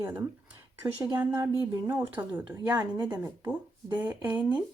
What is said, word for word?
Köşegenler birbirini ortalıyordu. Yani ne demek bu? D E'nin